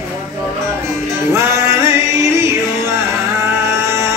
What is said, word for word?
one eighty